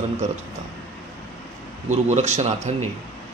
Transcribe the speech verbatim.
करत होता. गुरु गोरक्षनाथांनी